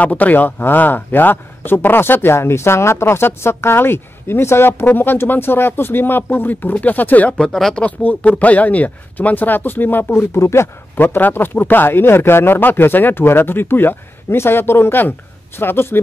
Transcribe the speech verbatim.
puter ya. Nah, ya, super roset ya. Ini sangat roset sekali. Ini saya promokan cuman seratus lima puluh ribu rupiah saja ya buat Retros Purba ya ini ya. Cuman seratus lima puluh ribu rupiah buat Retros Purba. Ini harga normal biasanya dua ratus ribu ya. Ini saya turunkan seratus lima puluh